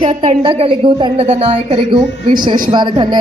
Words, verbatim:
ತಂಡಗಳಿಗೂ ತಂಡದ ನಾಯಕರಿಗೂ ವಿಶೇಷವಾದ ಧನ್ಯವಾದ.